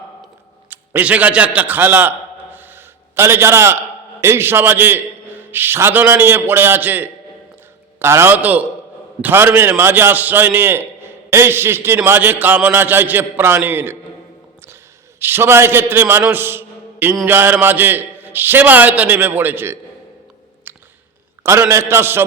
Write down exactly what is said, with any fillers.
এসে গেছে একটা খেলা। তাহলে যারা এই সমাজে সাধনা নিয়ে পড়ে আছে তারাও তো ধর্মের মাঝে আশ্রয় নিয়ে এই সৃষ্টির মাঝে কামনা চাইছে প্রাণীর। সবাই ক্ষেত্রে মানুষ এনজয়ের মাঝে সেবা হয়তো নেমে পড়েছে, কারণ একটা